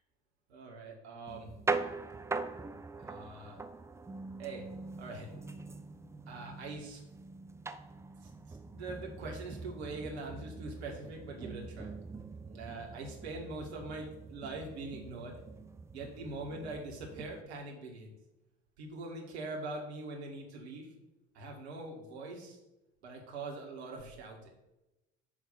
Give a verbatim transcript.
All right. Um. Uh. Hey. All right. Uh, I. The the question is too vague and the answer is too specific, but give it a try. Uh, I spend most of my life being ignored. Yet the moment I disappear, panic begins. People only care about me when they need to leave. I have no voice, but I cause a lot of shouting.